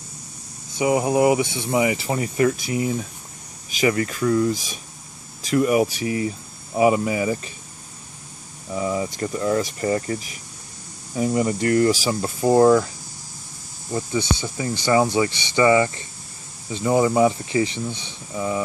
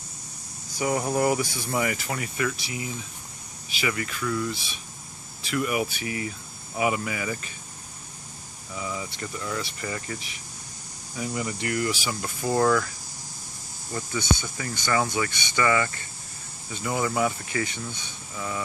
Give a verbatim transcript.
So hello, this is my twenty thirteen Chevy Cruze two L T automatic. Uh, it's got the R S package. I'm going to do some before what this thing sounds like stock. There's no other modifications. Uh,